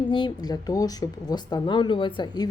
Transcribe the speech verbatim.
дні для того, щоб восстанавливатися і